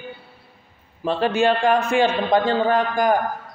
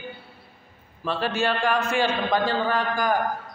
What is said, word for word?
maka dia kafir, tempatnya neraka.